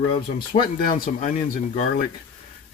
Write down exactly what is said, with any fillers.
rubs. I'm sweating down some onions and garlic